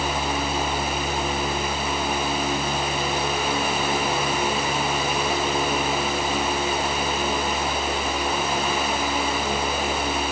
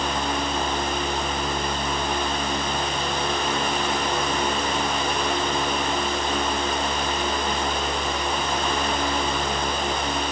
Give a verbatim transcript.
(no speech)